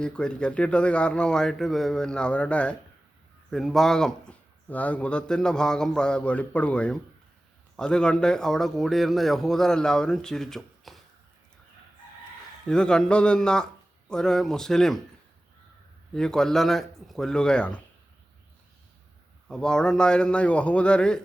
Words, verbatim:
ഈ കെട്ടിയിട്ടത് കാരണമായിട്ട് പിന്നെ അവരുടെ പിൻഭാഗം, അതായത് മുഖത്തിൻ്റെ ഭാഗം വെളിപ്പെടുകയും അത് കണ്ട് അവിടെ കൂടിയിരുന്ന യഹൂദരെല്ലാവരും ചിരിച്ചു. ഇത് കണ്ടു നിന്ന ഒരു മുസ്ലിം ഈ കൊല്ലനെ കൊല്ലുകയാണ്. അപ്പോൾ അവിടെ ഉണ്ടായിരുന്ന യഹൂദർ